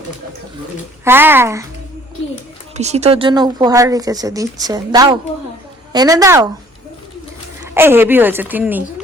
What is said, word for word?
হ্যাঁ পিসি তোর জন্য উপহার রেখেছে, দিচ্ছে, দাও এনে দাও। এই হেভি হয়েছে তিন্নি।